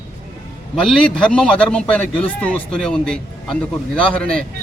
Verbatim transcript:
మళ్ళీ ధర్మం అధర్మం పైన గెలుస్తూ వస్తూనే ఉంది. అందుకు నిరాహరణే